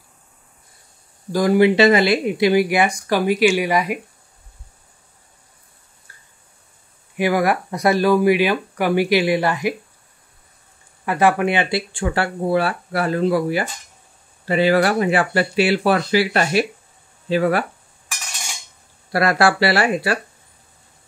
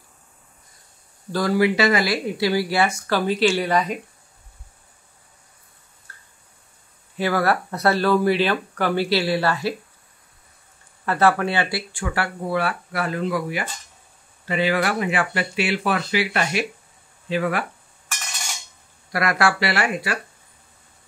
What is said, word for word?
दोन मिनिटं झाले. इथे मी गॅस कमी केलेला आहे. हे बघा, असा लो मीडियम कमी केलेला आहे. आता आपण यात एक छोटा गोळा घालून बघूया. तर हे बघा, म्हणजे आपलं तेल परफेक्ट आहे. हे बघा, तर आता आपल्याला याच्यात